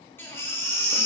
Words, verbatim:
(no speech)